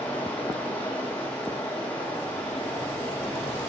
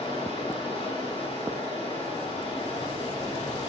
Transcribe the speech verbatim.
(no speech)